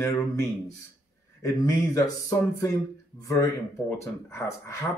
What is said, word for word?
means. It means that something very important has happened.